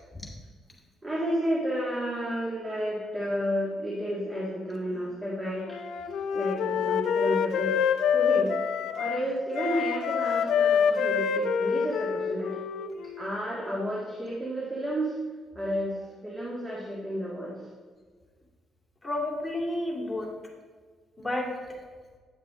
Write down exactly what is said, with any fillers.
As I said, uh, that uh, it is has become a master bite, like uh, some different suggest today. Or else, even I have to ask a question that it raises a question that are awards shaping the films, or else films are shaping the awards? Probably both, but